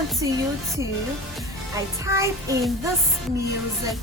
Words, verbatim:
to YouTube, I type in this music